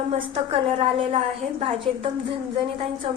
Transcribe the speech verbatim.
मस्त कलर आलेला आहे. भाजी एकदम झणझणीत आणि